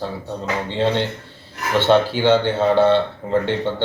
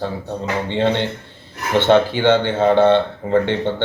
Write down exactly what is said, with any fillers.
ਸੰਗਤਾਂ ਮਨਾਉਂਦੀਆਂ ਨੇ। ਵਿਸਾਖੀ ਦਾ ਦਿਹਾੜਾ ਵੱਡੇ ਪੱਧਰ